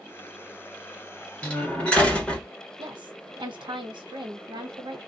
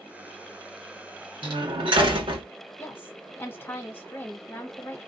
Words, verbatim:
Yes, and time is strange, don't you, Rick?